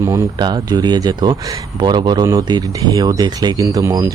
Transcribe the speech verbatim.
মনটা জুড়িয়ে যেত। বড় বড় নদীর ঢেউ দেখলে কিন্তু মন